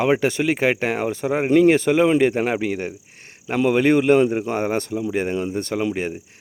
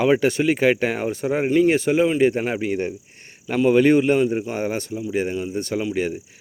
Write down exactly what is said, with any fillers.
அவர்கிட்ட சொல்லி கேட்டேன். அவர் சொல்கிறார், நீங்கள் சொல்ல வேண்டியது தானே அப்படிங்கிறாரு. நம்ம வெளியூரில் வந்திருக்கோம், அதெல்லாம் சொல்ல முடியாது, அங்கே வந்து சொல்ல முடியாது.